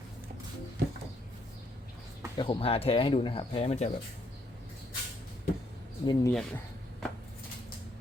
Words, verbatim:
แต่ผมหาแท้ให้ดูนะครับแท้มันจะแบบเนียน